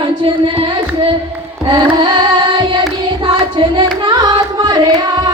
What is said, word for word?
አንቺ ነሽ የጌታችን እናት ማርያም